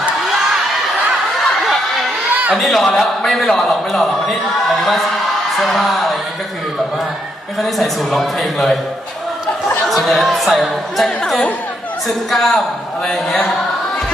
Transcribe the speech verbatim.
อันนี้รอแล้วไม่ไม่รอหรอกไม่รอหรอกอันนี้หมายถึงว่าเสื้อผ้าอะไรอย่างนี้ก็คือแบบว่าไม่ค่อยได้ใส่สูทร้องเพลงเลยส่วนใหญ่ใส่แจ็คเก็ตเสื้อกล้ามอะไรอย่างเงี้ย